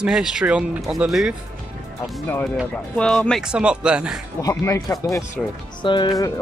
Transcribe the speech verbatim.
Some history on, on the Louvre. I have no idea about it. Well, make some up then. What? Make up the history? So.